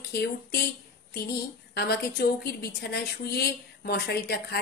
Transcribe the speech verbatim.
খেয়ে উঠতেই তিনি আমাকে চৌকির বিছানায় শুয়ে মশারিটা